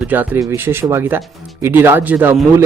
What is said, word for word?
ಜಾತ್ರೆ ವಿಶೇಷವಾಗಿದೆ. ಇಡೀ ರಾಜ್ಯದ ಮೂಲೆ